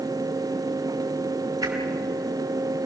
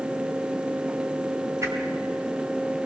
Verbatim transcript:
(no speech)